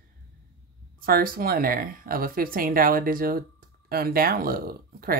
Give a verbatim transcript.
First winner of a fifteen dollar digital um, download credit.